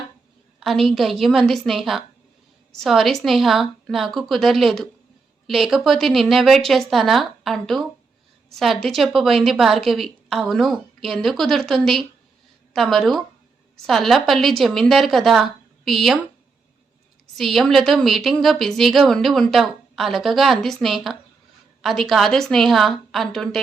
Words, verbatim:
అని గయ్యమంది స్నేహ. సారీ స్నేహ, నాకు కుదరలేదు, లేకపోతే నిన్నే వెయిట్ చేస్తానా అంటూ సర్ది చెప్పబోయింది భార్గవి. అవును, ఎందుకు కుదురుతుంది? తమరు సల్లాపల్లి జమీందారు కదా, పిఎం సీఎంలతో మీటింగ్గా బిజీగా ఉండి ఉంటావు, అలకగా అంది స్నేహ. అది కాదు స్నేహ అంటుంటే